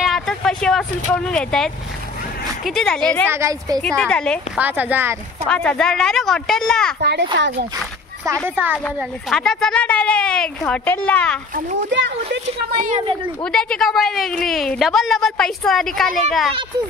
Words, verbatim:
आताच पैसे वसूल करून घेत आहेत. किती झाले रे? किती झाले? पाच हजार. पाच हजार डायरेक्ट हॉटेलला. साडेसहा हजार. साडेसहा हजार झाले. आता चला डायरेक्ट हॉटेलला. आणि उद्या उद्याची कमाई वेगळी. उद्याची कमाई वेगळी. डबल डबल पैसा निकालेगा.